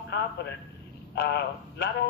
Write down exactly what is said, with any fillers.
confident, uh, not only